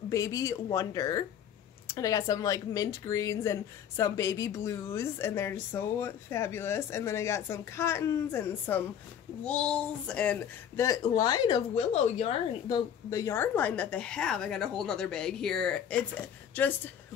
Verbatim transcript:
Baby Wonder. And I got some like mint greens and some baby blues, and they're just so fabulous. And then I got some cottons and some wools, and the line of Willow yarn, the the yarn line that they have, I got a whole nother bag here. It's just